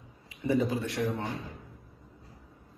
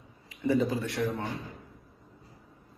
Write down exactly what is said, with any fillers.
ഇതെൻ്റെ പ്രതിഷേധമാണ്.